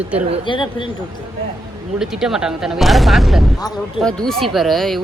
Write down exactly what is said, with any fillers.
தெருவு முடித்திட்ட மாட்டாங்க தனக்கு யாரும் பார்க்கல தூசி பாரு.